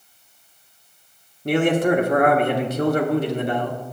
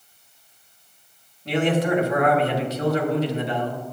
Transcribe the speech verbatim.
Nearly a third of her army had been killed or wounded in the battle.